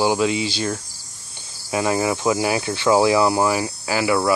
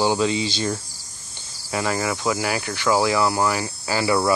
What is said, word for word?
a little bit easier. And I'm going to put an anchor trolley on mine and a rudder.